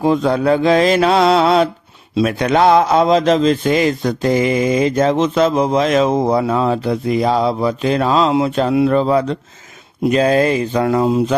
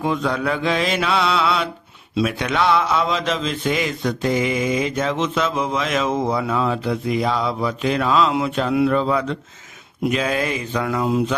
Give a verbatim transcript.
कुशल गए नाथ। मिथिला अवध विशेष ते जगु सब भयउ अनाथ। सियावत रामचंद्र वध। जय शरणम।